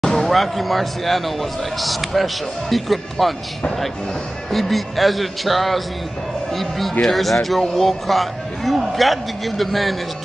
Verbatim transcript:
But Rocky Marciano was like special. He could punch. Like he beat Ezra Charles. He he beat yeah, Jersey that... Joe Walcott. You got to give the man his